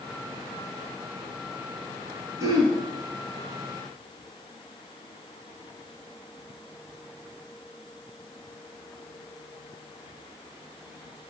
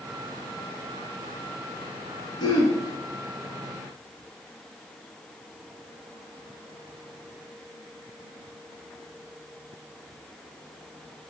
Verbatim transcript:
(no speech)